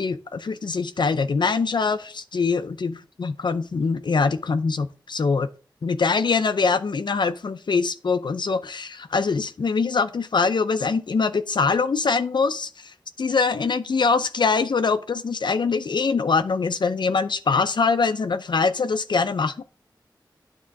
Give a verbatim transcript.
die fühlten sich Teil der Gemeinschaft, die, die konnten, ja, die konnten so, so Medaillen erwerben innerhalb von Facebook und so. Also ist, für mich ist auch die Frage, ob es eigentlich immer Bezahlung sein muss, dieser Energieausgleich, oder ob das nicht eigentlich eh in Ordnung ist, wenn jemand spaßhalber in seiner Freizeit das gerne machen